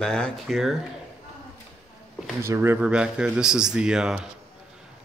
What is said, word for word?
Back here, there's a river back there. This is the uh,